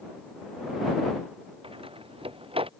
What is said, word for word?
(no speech)